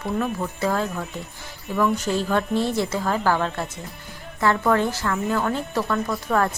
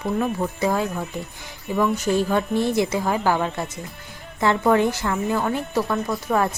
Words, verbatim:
সম্পূর্ণ ভরতে হয় ঘটে এবং সেই ঘট নিয়েই যেতে হয় বাবার কাছে। তারপরে সামনে অনেক দোকানপত্র আছে